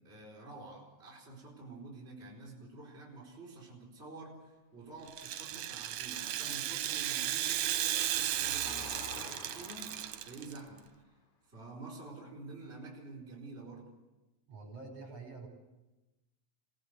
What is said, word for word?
آه، روعه، احسن شط موجود هناك، يعني الناس بتروح هناك مخصوص عشان تتصور وتقعد في الشط بتاع اللاجونه، حتى من كتر الناس تلاقيه زحمه. فمرسى مطروح من ضمن الاماكن الجميله برضو. والله دي حقيقة.